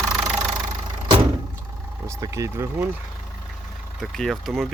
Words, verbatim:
Ось такий двигун, такий автомобіль.